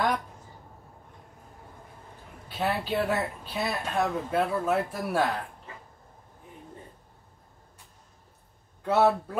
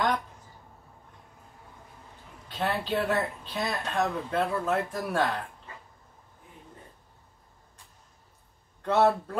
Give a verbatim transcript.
Can't get a, can't have a better life than that. God bless.